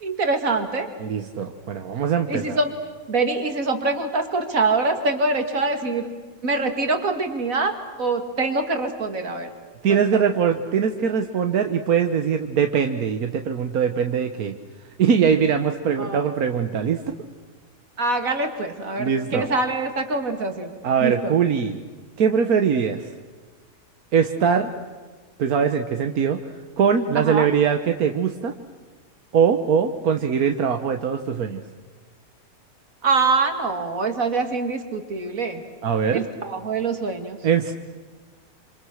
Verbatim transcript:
Interesante. Listo. Bueno, vamos a Y si empezar. son, Beni, y si son preguntas corchadoras, ¿tengo derecho a decir, me retiro con dignidad o tengo que responder? A ver, Tienes que, cuéntame. repor- tienes que responder y puedes decir depende. Y yo te pregunto depende de qué. Y ahí miramos pregunta por Ah, pregunta. ¿Listo? hágale pues, a ver qué Listo. sale de esta conversación. A ver, Listo. Juli, ¿qué preferirías? Estar, tú sabes en qué sentido, con la Ajá. celebridad que te gusta o, o conseguir el trabajo de todos tus sueños. Ah, no, eso ya es indiscutible. A ver. El trabajo de los sueños. Es,